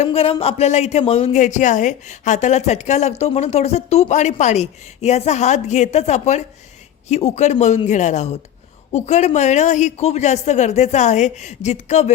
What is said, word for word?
गरम गरम आपल्याला इथे मळून घ्यायची आहे. हाताला चटका लागतो म्हणून थोडंसं तूप आणि पाणी याचा हात घेतच आपण ही उकड मळून घेणार आहोत. उकड मळणं ही खूप जास्त गरजेचं आहे. जितकं